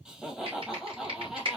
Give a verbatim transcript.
(no speech)